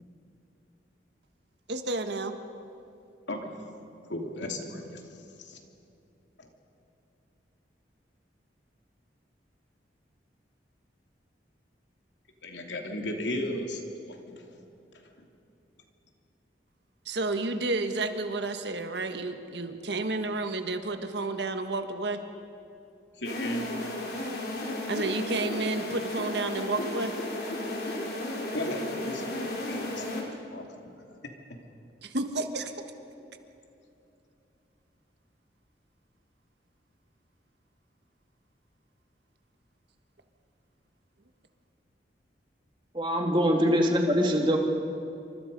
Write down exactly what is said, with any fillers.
It's there now. Okay, cool. That's it right there. I think I got them good heels. So you did exactly what I said, right? You you came in the room and then put the phone down and walked away? I said you came in, put the phone down and walked away? Well, I'm going through this now. This is dope.